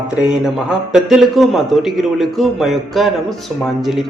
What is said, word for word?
మాత్రే నమః. పెద్దలకు, మా తోటి గురువులకు మా యొక్క నమస్సుమాంజలి.